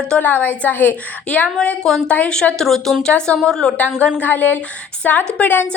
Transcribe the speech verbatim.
तो लावायचा आहे. यामुळे कोणताही शत्रू तुमच्यासमोर लोटांगण घालेल. सात पिढ्यांचा